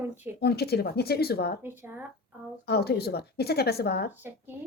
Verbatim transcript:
on iki. on iki teli var. Neçə üzü var? Neçə? altı. altı üzü var. Neçə təpəsi var? səkkiz.